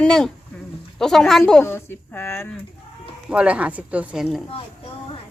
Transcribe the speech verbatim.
หนึ่งตัวสองพันผู้สิบพันว่าเลยหาสิบตัวแสนหนึ่ง